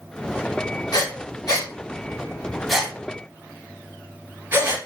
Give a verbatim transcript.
(no speech)